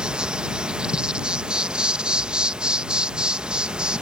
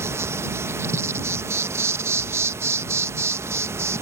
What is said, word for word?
(no speech)